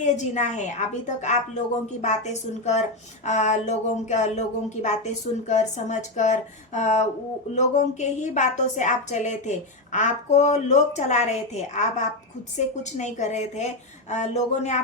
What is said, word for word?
ये जीना है। अभी तक आप लोगों की बातें सुनकर आ, लोगों के लोगों की बातें सुनकर समझकर आ, लोगों के ही बातों से आप चले थे, आपको लोग चला रहे थे, आप आप खुद से कुछ नहीं कर रहे थे। आ, लोगों ने